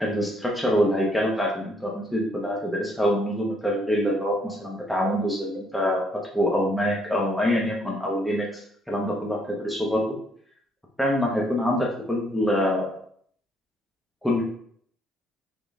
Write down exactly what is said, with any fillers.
الstructure والهيكلة بتاعة الإنترنت دي كلها تدرسها، ونظم التشغيل اللي هو مثلا بتاع ويندوز اللي أنت فاتحه أو ماك أو أيا يكن أو لينكس، الكلام ده كله هتدرسه برضه. فعلا هيكون عندك في كل كل